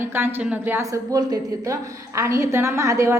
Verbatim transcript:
कांचननगरी असं बोलते तिथं. आणि इथं ना महादेवा